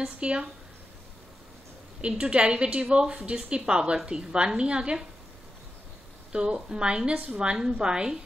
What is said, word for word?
किया into derivative of जिसकी power थी वन नहीं आ गया, तो माइनस वन बाय